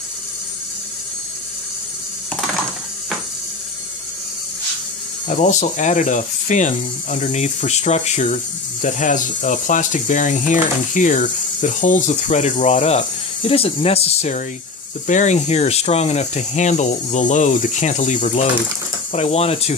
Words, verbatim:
I've also added a fin underneath for structure that has a plastic bearing here and here that holds the threaded rod up. It isn't necessary. The bearing here is strong enough to handle the load, the cantilevered load, but I wanted to